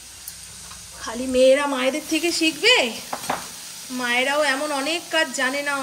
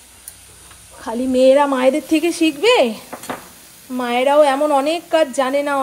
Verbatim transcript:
খালি মেয়েরা মায়েদের থেকে শিখবে, মায়েরাও এমন অনেক কাজ জানে না।